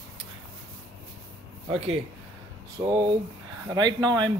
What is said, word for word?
Okay, so right now I'm